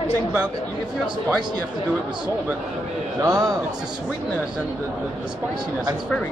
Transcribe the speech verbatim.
Think about it. If you have spice, you have to do it with salt, but no, it's the sweetness and the, the, the spiciness. It's very